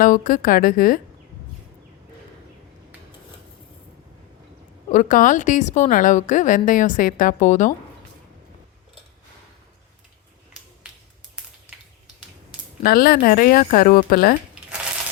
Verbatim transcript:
அளவுக்கு கடுகு, ஒரு கால் டீஸ்பூன் அளவுக்கு வெந்தயம் சேர்த்தா போதும். நல்லா நிறையா கருவேப்பிலை,